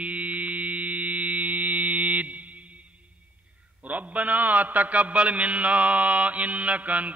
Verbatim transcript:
ربنا تقبل منا إنك